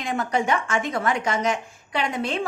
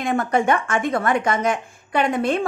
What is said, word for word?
மக்கள் தான் அதிகமா இருக்காங்க. கடந்த மே